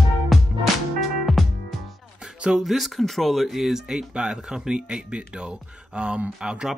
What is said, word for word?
So this controller is eight by the company eight bit Do. Um, I'll drop